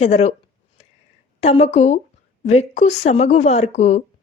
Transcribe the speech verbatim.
చెదరు. తమకు వెక్కు సమగు వార్కు